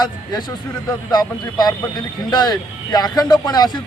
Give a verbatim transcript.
आज यशस्वीरित्या तिथं आपण जी पार पडलेली खिंड आहे ती अखंडपणे अशीच